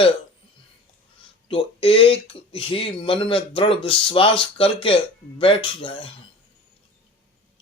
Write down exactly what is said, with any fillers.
तो एक ही मन में दृढ़ विश्वास करके बैठ जाए।